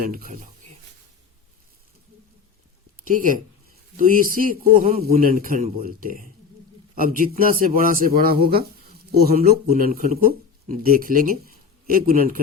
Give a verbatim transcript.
Send कर लोगे, ठीक है। तो इसी को हम गुणनखंड बोलते हैं। अब जितना से बड़ा से बड़ा होगा वो हम लोग गुणनखंड को देख लेंगे। एक गुणनखंड